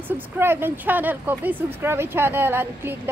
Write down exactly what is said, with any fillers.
Subscribe ng channel ko. Please subscribe my channel and click the